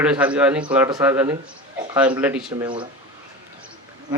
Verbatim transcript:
Sir కానీ collector sir కానీ complaint ఇచ్చాం మేము కూడా.